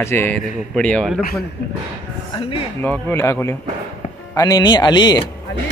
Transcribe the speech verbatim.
છે देखो बढ़िया वाला लोग को क्या खोलियो अनि नहीं अली